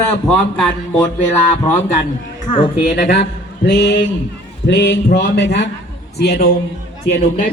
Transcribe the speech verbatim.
เริ่มพร้อมกันหมดเวลาพร้อมกันโอเคนะครับเพลงเพลงพร้อมไหมครับเสียหนุ่มเสียหนุ่มได้